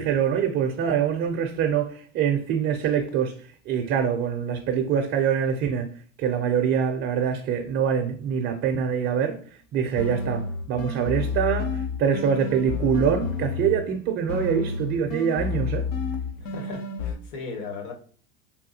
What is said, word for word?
Dijeron, oye, pues nada, vamos a hacer un reestreno en cines selectos. Y claro, con las películas que hay ahora en el cine, que la mayoría, la verdad es que no valen ni la pena de ir a ver, dije, ya está, vamos a ver esta, tres horas de peliculón, que hacía ya tiempo que no lo había visto, tío, hacía ya años, ¿eh? Sí, la verdad.